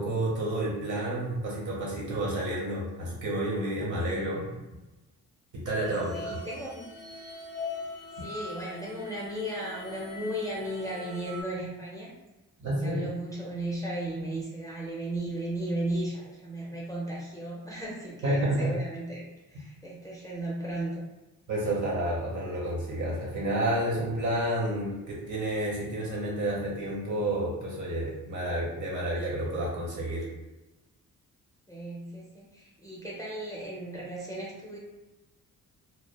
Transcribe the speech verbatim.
Poco todo el plan, pasito a pasito va saliendo. Así que oye, muy bien, me alegro. Italia te va gustando. Sí, tengo, sí, bueno, tengo una amiga, una muy amiga viviendo en España ¿Ah, y sí? hablo mucho con ella y me dice, dale, vení, vení, vení, ya, ya me recontagió, así que seguramente esté yendo pronto. Pues ojalá, ojalá lo consigas. Al final es un plan que tiene, si tienes en mente de hace tiempo, pues oye, marav- de maravilla que lo puedas conseguir. Sí, sí, sí. ¿Y qué tal en relaciones tuyas?